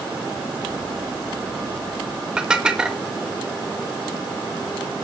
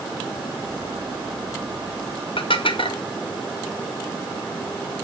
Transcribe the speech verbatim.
(no speech)